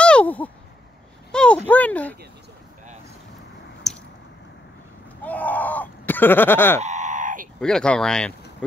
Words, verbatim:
Oh! Oh, Brenda! Oh. We gotta call Ryan.